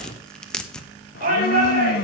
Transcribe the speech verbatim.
Mm.